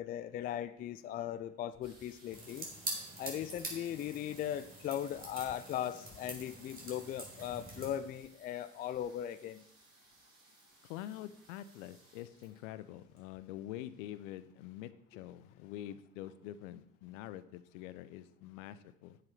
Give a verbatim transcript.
re- realities or possibilities lately. I recently reread uh, Cloud Atlas and it be blow, uh, blow me uh, all over again. Cloud Atlas is incredible. Uh, the way David Mitchell weaves those different narratives together is masterful.